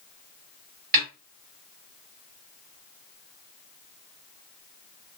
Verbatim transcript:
(no speech)